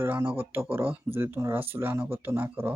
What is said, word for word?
আনুগত্য করো। যদি তোমরা রাসূলের আনুগত্য না করো